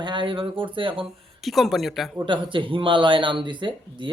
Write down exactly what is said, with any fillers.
হ্যাঁ এইভাবে করছে। এখন কি কোম্পানি ওটা? ওটা হচ্ছে হিমালয় নাম দিছে দিয়ে